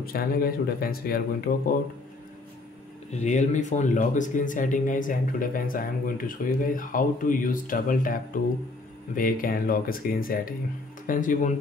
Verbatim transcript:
Channel guys, today friends we are going to talk about Realme phone lock screen setting guys, and today friends I am going to show you guys how to use double tap to wake and lock screen setting. Friends, you want